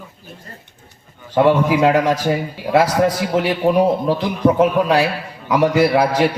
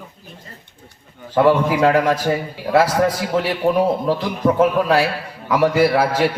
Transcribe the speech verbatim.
সভাপতি ম্যাডাম আছেন। রাজরাশি বলে কোনো নতুন প্রকল্প নাই আমাদের রাজ্যে।